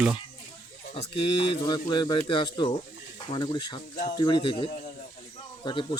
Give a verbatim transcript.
আজকে জোনাইপুরের বাড়িতে আসলো ময়নাগুড়ি সাতটি বাড়ি থেকে, তাকে